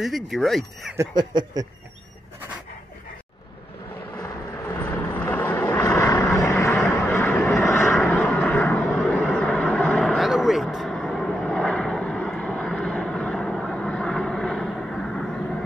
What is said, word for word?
You did great. And a wait.